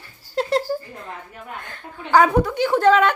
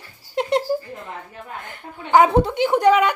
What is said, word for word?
আর ভুতু কি খুঁজে বেড়াচ্ছে?